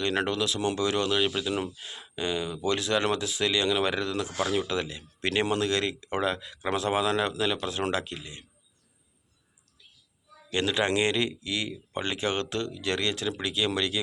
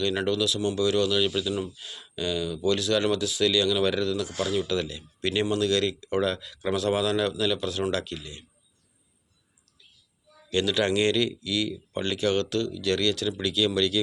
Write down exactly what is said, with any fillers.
രണ്ട് മൂന്ന് ദിവസം മുമ്പ് ഇവർ വന്നു കഴിഞ്ഞപ്പോഴത്തേനും പോലീസുകാരുടെ മധ്യസ്ഥതയിൽ അങ്ങനെ വരരുതെന്നൊക്കെ പറഞ്ഞു വിട്ടതല്ലേ, പിന്നെയും വന്ന് കയറി അവിടെ ക്രമസമാധാന നില പ്രശ്നം ഉണ്ടാക്കിയില്ലേ? എന്നിട്ട് അങ്ങേര് ഈ പള്ളിക്കകത്ത് ജെറിയച്ചനെ പിടിക്കുകയും വലിക്കുകയും